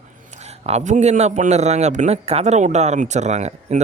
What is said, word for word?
அவங்க என்ன பண்ணிடுறாங்க அப்படின்னா கதற விட ஆரம்பிச்சிடுறாங்க. இந்த